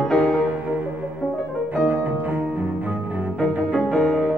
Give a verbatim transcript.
(no speech)